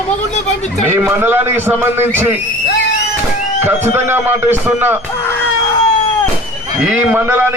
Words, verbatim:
మీ మండలానికి సంబంధించి ఖచ్చితంగా మాట ఇస్తున్నా, ఈ మండలానికి